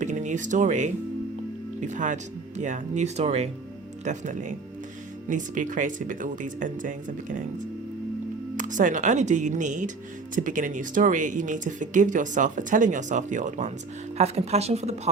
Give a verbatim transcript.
begin a new story. We've had, yeah, new story, definitely. Needs to be created with all these endings and beginnings. So not only do you need to begin a new story, you need to forgive yourself for telling yourself the old ones. Have compassion for the past.